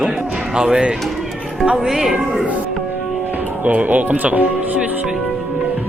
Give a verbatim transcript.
아 왜? 아 왜? 어, 어 깜짝아. 조심해 조심해.